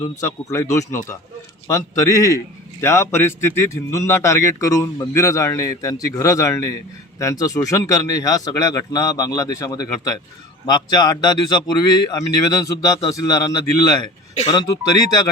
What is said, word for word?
हिंदूंचा कुठलाही दोष नव्हता, पण तरीही त्या परिस्थितीत हिंदूंना टार्गेट करून मंदिरं जाळणे, त्यांची घरं जाळणे, त्यांचं शोषण करणे, ह्या सगळ्या घटना बांगलादेशामध्ये घडत आहेत. मागच्या आठ दहा दिवसापूर्वी आम्ही निवेदनसुद्धा तहसीलदारांना दिलेलं आहे, परंतु तरी त्या